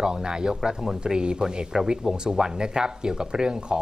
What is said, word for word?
รองนายกรัฐมนตรีพลเอกประวิตรวงษ์สุวรรณนะครับเกี่ยวกับเรื่องของ